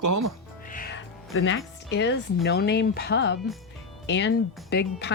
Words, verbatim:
Oklahoma. The next is No Name Pub in Big Pine.